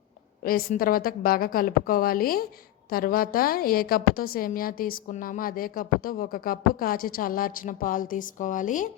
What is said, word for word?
వేసిన తర్వాత బాగా కలుపుకోవాలి. తర్వాత ఏ కప్పుతో సేమియా తీసుకున్నామో అదే కప్పుతో ఒక కప్పు కాచి చల్లార్చిన పాలు తీసుకోవాలి.